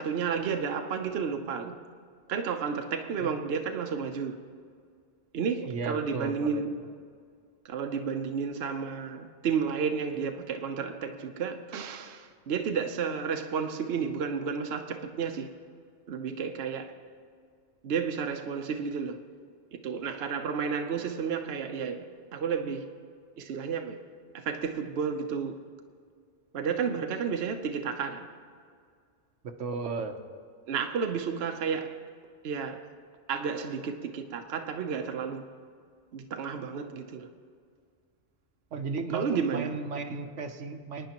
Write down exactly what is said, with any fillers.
satunya lagi ada apa gitu lupa. Kan kalau counter attack memang dia kan langsung maju. Ini iya, kalau dibandingin kalau dibandingin sama tim lain yang dia pakai counter attack juga, dia tidak seresponsif ini. Bukan bukan masalah cepetnya sih, lebih kayak kayak dia bisa responsif gitu loh. Itu. Nah karena permainanku sistemnya kayak ya aku lebih istilahnya apa ya, efektif football gitu. Padahal kan Barca kan biasanya tiki taka. Betul. Nah aku lebih suka kayak ya agak sedikit tiki taka tapi nggak terlalu di tengah banget gitu loh. Oh jadi kalau gimana? Main main passing main